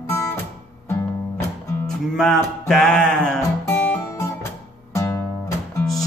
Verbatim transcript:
to my dad.